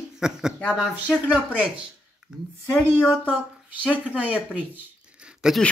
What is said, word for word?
Ja mám všechno preč. Celý otok, všechno je pryč.